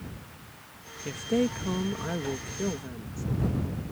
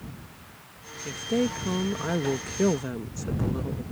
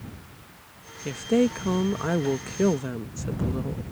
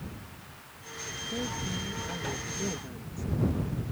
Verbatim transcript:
If they come, I will kill them, said the little